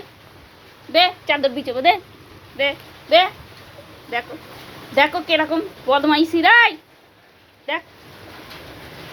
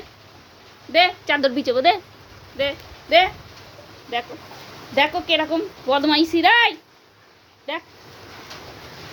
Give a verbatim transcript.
দে চাদর বিছাবো, দে দে দে। দেখো দেখো কিরকম বদমাইশি রাই, দেখ